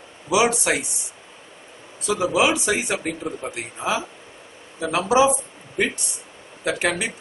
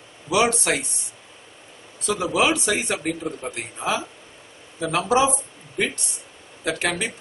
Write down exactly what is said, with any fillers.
word size. So the word size அப்படின்றது பார்த்தீங்கன்னா the number of bits that can be